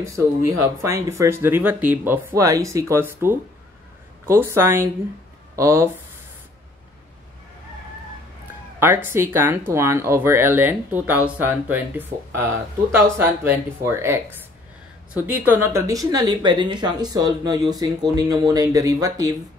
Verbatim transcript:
So we have find the first derivative of y is equals to cosine of arcsecant one over ln two thousand twenty-four, uh, two thousand twenty-four x. So dito, no, traditionally, pwede nyo siyang isolve, no, using kunin nyo muna yung derivative